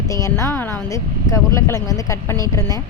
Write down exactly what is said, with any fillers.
பார்த்திங்கன்னா நான் வந்து க உருளைக்கிழங்கு வந்து கட் பண்ணிகிட்டு இருந்தேன்.